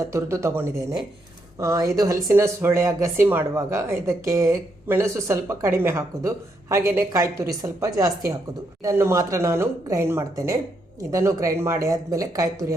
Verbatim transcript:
ತುರಿದು ತೊಗೊಂಡಿದ್ದೇನೆ. ಇದು ಹಲಸಿನ ಸೊಳೆಯ ಗಸಿ ಮಾಡುವಾಗ ಇದಕ್ಕೆ ಮೆಣಸು ಸ್ವಲ್ಪ ಕಡಿಮೆ ಹಾಕೋದು, ಹಾಗೆಯೇ ಕಾಯಿ ತುರಿ ಸ್ವಲ್ಪ ಜಾಸ್ತಿ ಹಾಕೋದು. ಇದನ್ನು ಮಾತ್ರ ನಾನು ಗ್ರೈಂಡ್ ಮಾಡ್ತೇನೆ. ಇದನ್ನು ಗ್ರೈಂಡ್ ಮಾಡಿ ಆದಮೇಲೆ ಕಾಯಿ ತುರಿ